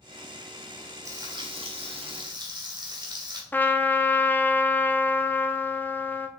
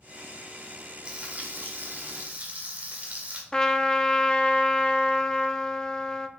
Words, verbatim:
(no speech)